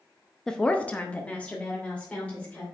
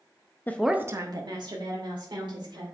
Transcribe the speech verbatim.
The fourth time that Master Meadow Mouse found his cub